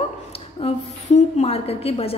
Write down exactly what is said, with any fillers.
फूंक मार करके बजा